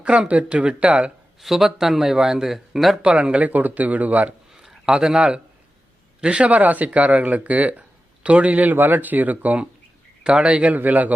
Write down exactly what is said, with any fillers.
வக்ரம் பெற்றுவிட்டால் சுபத்தன்மை வாய்ந்து நற்பலன்களை கொடுத்து விடுவார். அதனால் ரிஷபராசிக்காரர்களுக்கு தொழிலில் வளர்ச்சி இருக்கும், தடைகள் விலகும்.